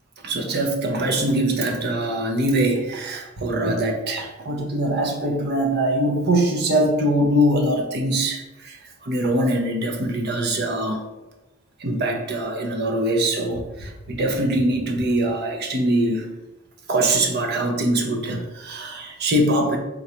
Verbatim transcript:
So self-compassion gives that uh, leeway or uh, that particular aspect where uh, you push yourself to do a lot of things on your own, and it definitely does uh, impact uh, in a lot of ways. So we definitely need to be uh, extremely cautious about how things would uh, shape up